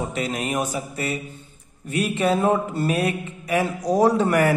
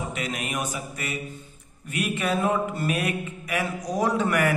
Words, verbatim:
छोटे नहीं हो सकते। We can not make an old man